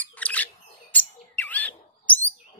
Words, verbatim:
(no speech)